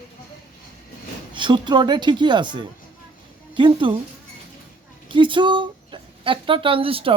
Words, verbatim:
সূত্রটা ঠিকই আছে, কিন্তু কিছু একটা ট্রানজিস্টর